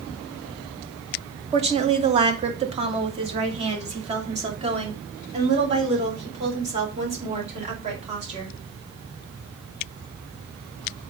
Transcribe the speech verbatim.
Fortunately, the lad gripped the pommel with his right hand as he felt himself going, and little by little he pulled himself once more to an upright posture.